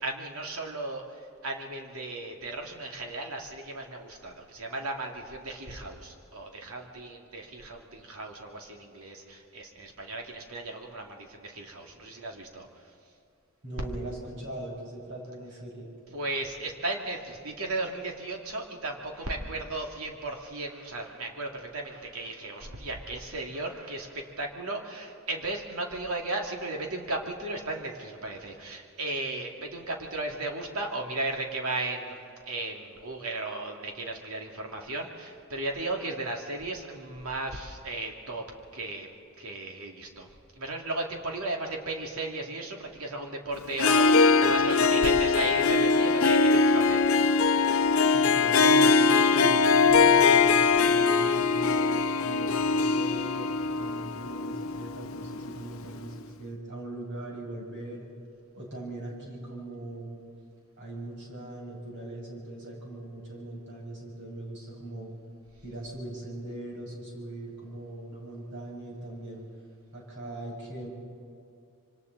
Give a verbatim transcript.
A mí no solo a nivel de terror, sino en general la serie que más me ha gustado, que se llama La Maldición de Hill House, o The Haunting de Hill Haunting House, o algo así en inglés. Es, en español aquí en España llegó como La Maldición de Hill House. No sé si la has visto. No, no la he escuchado. ¿De qué se trata esa serie? Pues está en Netflix, vi que es de dos mil dieciocho y tampoco me acuerdo cien por ciento, o sea, me acuerdo perfectamente que dije, hostia, qué serión, qué espectáculo. Entonces, no te digo de qué va, simplemente vete un capítulo, está en Netflix me parece. Eh, vete un capítulo a ver si te gusta o mira a ver de qué va en, en Google o donde quieras mirar información. Pero ya te digo que es de las series más eh, top que, que he visto. Y más o menos luego en tiempo libre, además de pelis, series y eso, ¿practicas algún deporte o, o vas con los amiguetes ahí de cervecillas? ¿Qué, qué te gusta hacer? Últimamente estoy practicando eh, bicicleta, no sé si conoces, que es a un lugar y volver, o también aquí como hay mucha naturaleza, entonces hay como muchas montañas, entonces me gusta como ir a subir senderos o subir como una montaña y también acá hay que